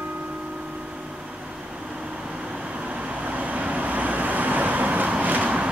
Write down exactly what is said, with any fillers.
(no speech)